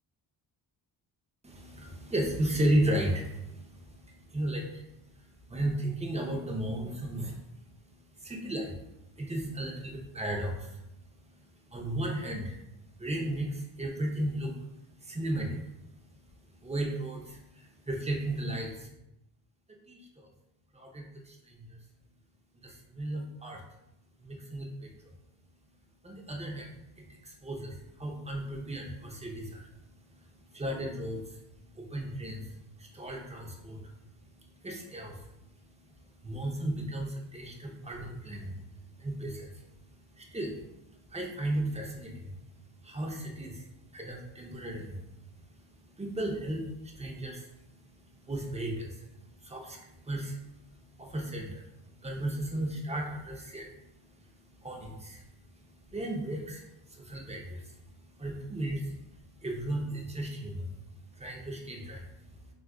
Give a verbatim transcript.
Yes, you said it right. You know, like when I'm thinking about the Mohammedans city life, it is a little bit paradox. On one hand, rain makes everything look cinematic. Wet roads reflecting the lights, the tea stalls crowded with strangers, the smell of earth mixing with petrol. On the other hand, it exposes how unprepared our cities are. Flooded roads, open drains, stalled transport. It's chaos. Monsoon becomes a test of urban planning and patience. Still, I find it fascinating how cities adapt temporarily. People help strangers, post vehicles, shopkeepers offer shelter. Conversations start under shared awnings. Rain breaks social barriers. For a few minutes, everyone is just human, trying to stay dry.